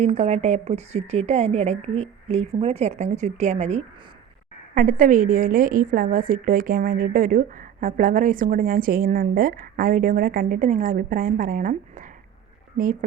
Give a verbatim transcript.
Green colour tape വെച്ച് ചുറ്റിയിട്ട് അതിൻ്റെ ഇടയ്ക്ക് ലീഫും കൂടെ ചേർത്തങ്ങ് ചുറ്റിയാൽ മതി. അടുത്ത വീഡിയോയിൽ ഈ ഫ്ലവേഴ്സ് ഇട്ട് വയ്ക്കാൻ വേണ്ടിയിട്ട് ഒരു ഫ്ലവർ വേസും കൂടെ ഞാൻ ചെയ്യുന്നുണ്ട്. ആ വീഡിയോ കൂടെ കണ്ടിട്ട് നിങ്ങൾ അഭിപ്രായം പറയണം. ഈ